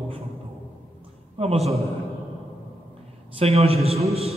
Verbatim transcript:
confortou. Vamos orar. Senhor Jesus,